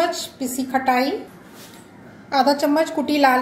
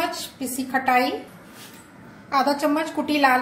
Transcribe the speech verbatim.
पिसी खटाई, आधा चम्मच कुटी लाल